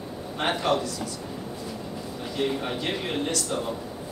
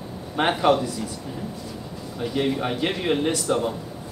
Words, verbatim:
mad cow disease. Mm-hmm. I gave you, I gave you a list of them.